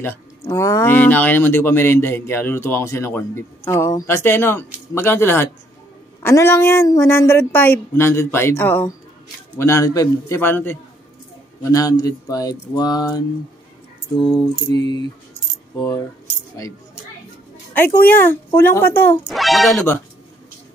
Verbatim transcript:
Ah. Eh, nakakaya naman di ko pa merindahin, kaya lulutuan ko sila ng corn beef. Oo. Tapos tayo, ano, magkano ito lahat? Ano lang yan, one hundred five. one hundred five? Oo. one hundred five. Te, paano te? one hundred five. one, two, three, four, five. Ay kuya, kulang pa to. Magkano ba?